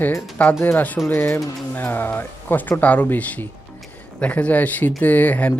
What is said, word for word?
তাদের আসলে কষ্টটা আরও বেশি। দেখা যায় শীতে হ্যান্ড